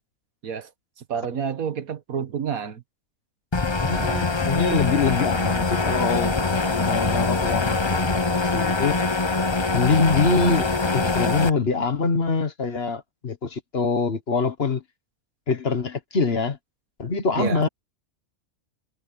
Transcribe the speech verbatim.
Ya separuhnya itu kita peruntungan. Ini lebih lebih aman sih kalau mau naruh uang investasi itu mending di istilahnya lebih aman mas kayak deposito gitu walaupun returnnya kecil ya tapi itu Iya, aman.